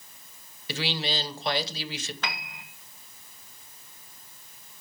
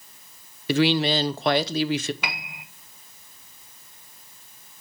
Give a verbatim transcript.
The Green Man quietly refilled